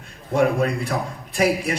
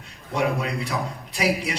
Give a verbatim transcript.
What, what are we talking? Take